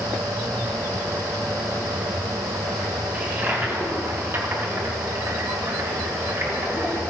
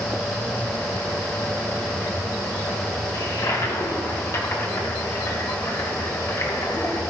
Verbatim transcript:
(no speech)